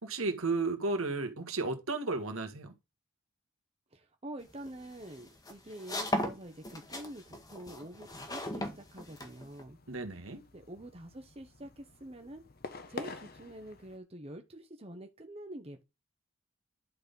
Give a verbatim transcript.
혹시 그거를 혹시 어떤 걸 원하세요? 어 일단은 이게 예를 들어서 이제 그 게임이 보통 오후 다섯 시에 시작하거든요. 네네. 네 오후 다섯 시에 시작했으면은 제 기준에는 그래도 열두 시 전에 끝나는 게